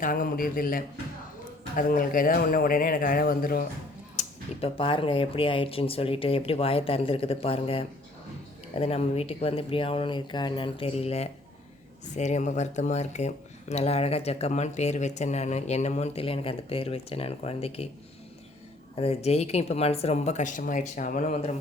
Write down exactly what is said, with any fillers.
தாங்க முடியறதில்லை. அதுங்களுக்கு எதாவது ஒன்று உடனே எனக்கு அழ வந்துடும். இப்போ பாருங்கள் எப்படி ஆயிடுச்சுன்னு சொல்லிட்டு எப்படி வாயை திறந்துருக்குது பாருங்கள். அது நம்ம வீட்டுக்கு வந்து இப்படி ஆகணும்னு இருக்கா என்னன்னு தெரியல. சரி, ரொம்ப வருத்தமாக இருக்குது. நல்லா அழகாக ஜக்கம்மான்னு பேர் வச்சேன் நான். என்னமோன்னு தெரியல, எனக்கு அந்த பேர் வச்சேன் நான் குழந்தைக்கு. அது ஜெயிக்கும் இப்போ மனசு ரொம்ப கஷ்டமாயிடுச்சு. அவனும் வந்து ரொம்ப